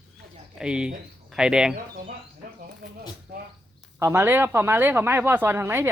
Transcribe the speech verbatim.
ไอ้ไข่แดงเข้ามาเลยครับเข้ามาเลยเข้ามาให้พ่อสอนทางไหน